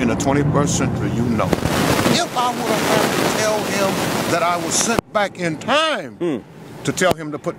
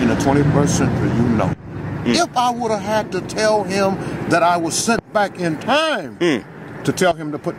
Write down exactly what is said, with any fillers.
In the twenty-first century, you know. Mm. If I would have had to tell him that I was sent back in time mm. to tell him to put